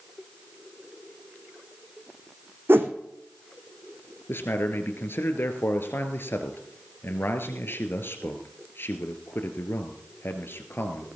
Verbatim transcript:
This matter may be considered therefore as finally settled, and rising as she thus spoke, she would have quitted the room, had Mister Colling